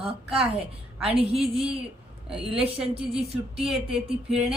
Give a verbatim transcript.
हक्क आहे. आणि ही जी इलेक्शनची जी सुट्टी येते ती फिरण्या